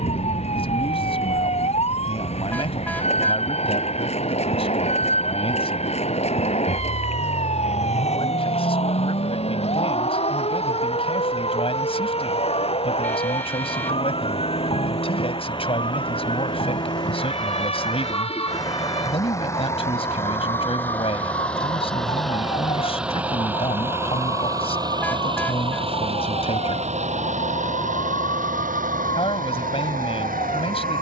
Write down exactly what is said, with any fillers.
Some used some out and got my metal. And I ripped out the back of the two screws so I ain't seen it. One trace of small rubber had been dammed, and the bed had been carefully dried and sifted, but there was no trace of the weapon, and T X had tried methods more effective and certainly less lethal. Then he went out to his carriage and drove away, Thompson hanging almost stricken dumb upon the box at the turn the Fords had taken. Kara was a vain man, immensely